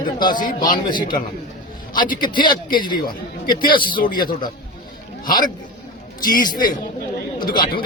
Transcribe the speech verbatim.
ਦਿੱਤਾ ਸੀ ਬਾਨਵੇਂ ਸੀਟਾਂ ਨਾਲ। ਅੱਜ ਕਿੱਥੇ ਆ ਕੇਜਰੀਵਾਲ, ਕਿੱਥੇ ਆ ਸਿਸੋੜੀਆ? ਤੁਹਾਡਾ ਹਰ ਚੀਜ਼ ਤੇ ਉਦਘਾਟਨ